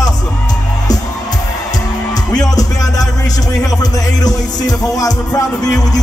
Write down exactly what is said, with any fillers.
Awesome. We are the band Iration. We're here from the eight oh eight scene of Hawaii. We're proud to be here with you.